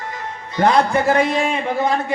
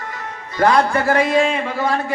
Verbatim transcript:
राज जग रही है भगवान के